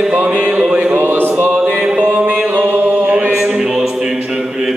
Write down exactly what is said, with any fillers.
помилуй, Господи, помилуй.